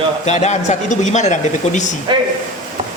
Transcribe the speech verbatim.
Keadaan saat itu bagaimana, Dang? D P kondisi? Eh,